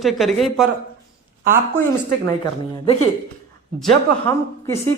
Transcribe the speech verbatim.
Mistake करी गई, पर आपको ये मिस्टेक नहीं करनी है। देखिए, जब हम किसी